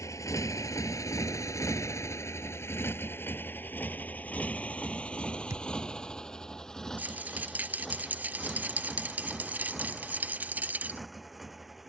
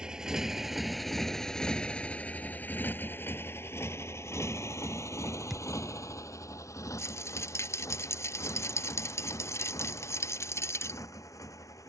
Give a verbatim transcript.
(no speech)